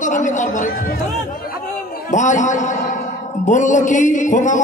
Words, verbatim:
ভাই বলল কি